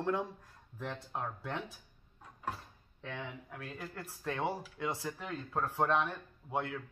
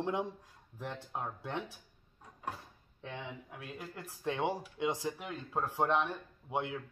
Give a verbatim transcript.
aluminum that are bent. And I mean, it, it's stable. It'll sit there. You put a foot on it while you're